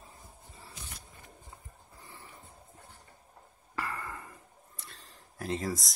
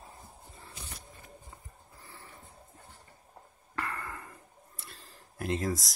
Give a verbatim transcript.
And you can see